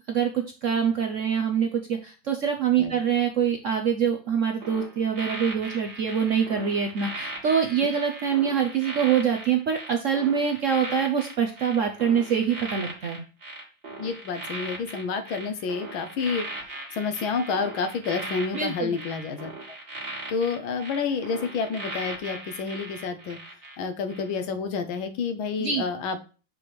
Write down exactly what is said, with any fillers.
अगर कुछ काम कर रहे हैं या हमने कुछ किया, तो सिर्फ़ हम ही कर रहे हैं, कोई आगे जो हमारे दोस्त या वगैरह कोई दोस्त लड़की है, वो नहीं कर रही है इतना। तो ये गलतफ़हमियाँ हर किसी को हो जाती हैं, पर असल में क्या होता है, वो स्पष्टता बात करने से ही पता लगता है। ये तो बात सही है कि संवाद करने से काफ़ी समस्याओं का और काफ़ी गलतफ़हमियों का हल बिल्कुल। निकला जा सकता है। तो अ, बड़ा ही जैसे कि आपने बताया कि आपकी सहेली के साथ अ, कभी-कभी ऐसा हो जाता है कि भई अ, जी। आप